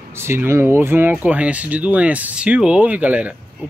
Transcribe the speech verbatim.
Se não houve uma ocorrência de doença. Se houve, galera, o